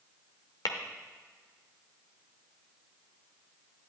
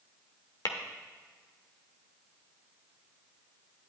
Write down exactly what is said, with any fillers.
(no speech)